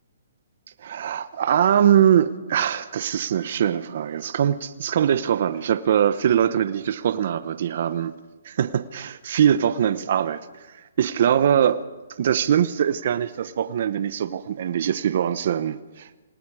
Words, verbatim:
Ähm, ach, das ist eine schöne Frage. Es kommt, es kommt echt drauf an. Ich habe äh, viele Leute, mit denen ich gesprochen habe, die haben viel Wochenendsarbeit. Ich glaube, das Schlimmste ist gar nicht das Wochenende nicht so wochenendlich ist wie bei uns in